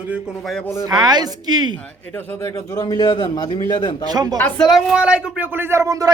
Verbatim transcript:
যদি কোনো ভাইয়া বলে সাইজ কি এটার সাথে একটা জোড়া মিলিয়ে দেন মাদি মিলিয়ে দেন তাও সম্ভব। আসসালামু আলাইকুম প্রিয় কলিজার বন্ধুরা।